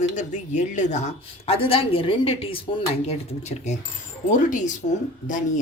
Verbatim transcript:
ங்கிறது எள்ளு தான். அதுதான் இங்கே ரெண்டு டீஸ்பூன் நான் இங்கே எடுத்து வச்சுருக்கேன். ஒரு டீஸ்பூன் தனியா,